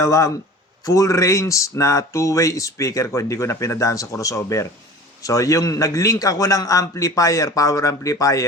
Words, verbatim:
Dalawang full range na two-way speaker ko, hindi ko na pinadaan sa crossover. So yung nag-link ako ng amplifier, power amplifier,